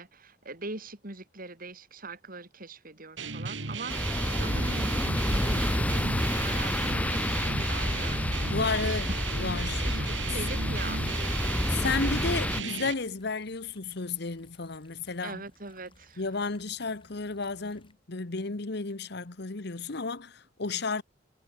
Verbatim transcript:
değişik müzikleri, değişik şarkıları keşfediyoruz falan ama Varı varsın. telif ya. Sen bir de güzel ezberliyorsun sözlerini falan. Mesela Evet evet. yabancı şarkıları bazen böyle benim bilmediğim şarkıları biliyorsun ama o şarkı